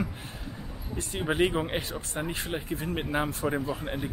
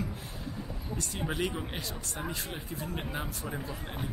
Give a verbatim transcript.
ist die Überlegung echt, ob es dann nicht vielleicht Gewinnmitnahmen vor dem Wochenende